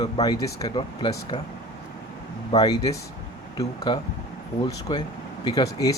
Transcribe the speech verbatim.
बाइदिस का dot plus का बाइदिस to का होल स्क्वायर, बिकॉज ए